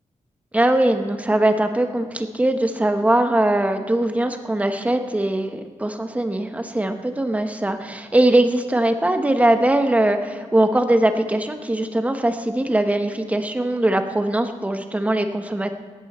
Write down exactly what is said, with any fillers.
Ah oui, donc ça va être un peu compliqué de savoir, heu, d'où vient ce qu'on achète et pour s'enseigner. Ah, c'est un peu dommage ça et il existerait pas des labels, heu, ou encore des applications qui justement facilitent la vérification de la provenance pour justement les consommateurs?